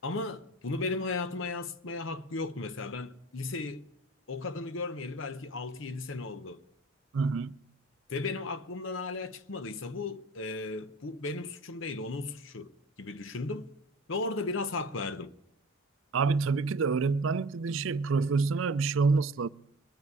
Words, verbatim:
Ama bunu benim hayatıma yansıtmaya hakkı yoktu mesela. Ben liseyi o kadını görmeyeli belki altı yedi sene oldu. Hı hı. Ve benim aklımdan hala çıkmadıysa bu e, bu benim suçum değil, onun suçu gibi düşündüm. Ve orada biraz hak verdim. Abi tabii ki de öğretmenlik dediğin şey profesyonel bir şey olması lazım.